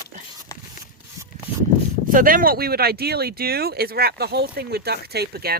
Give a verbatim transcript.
So then what we would ideally do is wrap the whole thing with duct tape again.